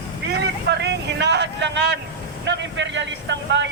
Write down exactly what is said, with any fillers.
pilit pa rin hinahadlangan ng imperialistang bayan.